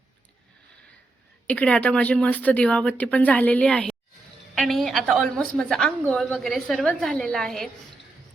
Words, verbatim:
इकडे आता माझी मस्त दिवाबत्ती पण झालेली आहे आणि आता ऑलमोस्ट माझं आंघोळ वगैरे सर्वच झालेलं आहे.